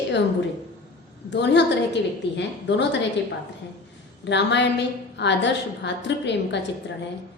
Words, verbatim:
एवं बुरे दोनों तरह के व्यक्ति हैं, दोनों तरह के पात्र हैं। रामायण में आदर्श भातृ प्रेम का चित्रण है,